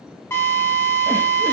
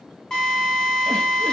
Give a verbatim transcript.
(no speech)